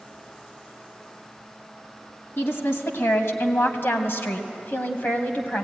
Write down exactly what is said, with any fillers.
He dismissed the carriage and walked down the street, feeling fairly depressed.